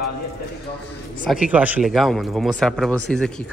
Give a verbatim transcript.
Sabe o que eu acho legal, mano? Vou mostrar pra vocês aqui.